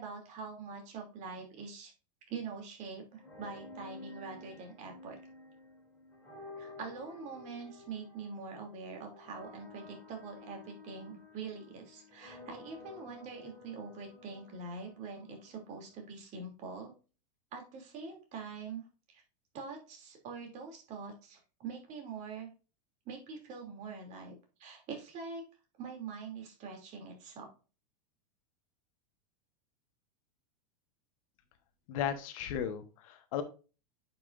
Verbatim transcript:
about how much of life is, you know, shaped by timing rather than effort. Alone moments make me more aware of how unpredictable everything really is. I even wonder if we overthink life when it's supposed to be simple. At the same time, thoughts or those thoughts make me more make me feel more alive. It's like my mind is stretching itself. That's true.